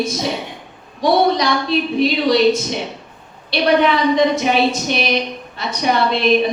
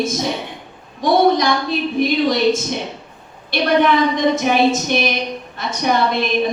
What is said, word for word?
છે, બહુ લાંબી ભીડ હોય છે, એ બધા અંદર જાય છે, પાછા આવે.